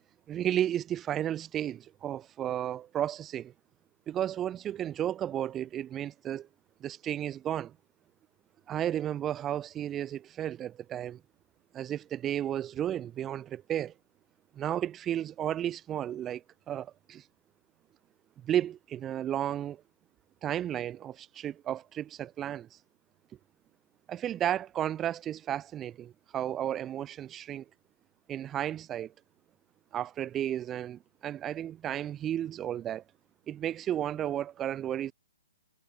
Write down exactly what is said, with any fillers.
really is the final stage of uh, processing, because once you can joke about it, it means the the sting is gone. I remember how serious it felt at the time, as if the day was ruined beyond repair. Now it feels oddly small, like a blip in a long timeline of strip of trips and plans. I feel that contrast is fascinating, how our emotions shrink in hindsight after days, and, and I think time heals all that. It makes you wonder what current worries